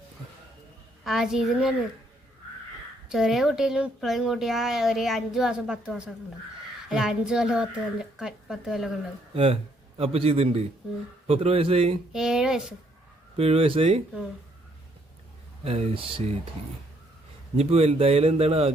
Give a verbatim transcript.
ആ ചെയ്തിങ്ങനെ ചെറിയ കുട്ടിയിലും ഇപ്പോഴും കൂട്ടിയാൽ ഒരു അഞ്ച് മാസം പത്ത് മാസം ഒക്കെ ഉണ്ടാവും. അല്ല അഞ്ച് കൊല്ലം പത്ത് പത്ത് കൊല്ലം ഉണ്ടാവും. അപ്പൊ ചെയ്തിട്ടുണ്ട്. എത്ര വയസ്സായി? ഏഴ് വയസ്സ്. ഏഴ് വയസ്സായി. ശരി. ഇനിയിപ്പോ വലുതായാലും എന്താണ്